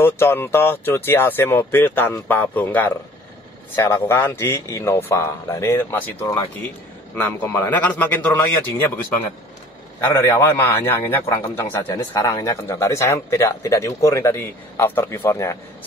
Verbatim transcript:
Contoh cuci A C mobil tanpa bongkar saya lakukan di Innova. Nah ini masih turun lagi enam koma delapan. Ini akan semakin turun lagi ya, dinginnya bagus banget. Karena dari awal memang hanya anginnya kurang kencang saja. Ini sekarang anginnya kencang. Tadi saya tidak tidak diukur nih tadi after before-nya.